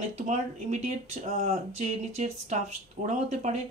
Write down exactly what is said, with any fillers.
তোমার ইমিডিয়েট যে নিচের স্টাফ ওরা হতে পারে,